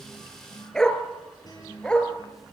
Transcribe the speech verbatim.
(no speech)